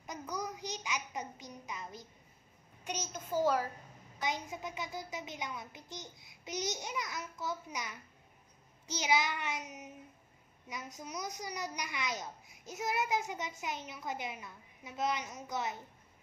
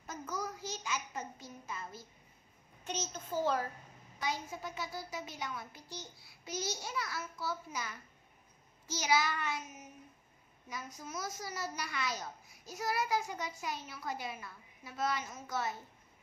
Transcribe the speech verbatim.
pagguhit at pagpintawik. three to four. Ayon sa pagkatutabilangan, piliin ang angkop na tirahan ng sumusunod na hayop. Isulat ang sagot sa inyong kwaderno. Number one, unggoy.